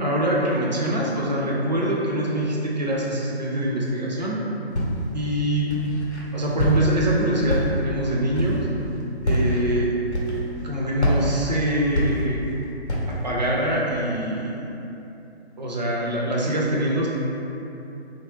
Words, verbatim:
Ahora que lo mencionas, o sea, recuerdo que una vez me dijiste que eras asistente de investigación y, o sea, por ejemplo, esa esa curiosidad que tenemos de niños, eh, como que no se apagara y, o sea, la la sigas teniendo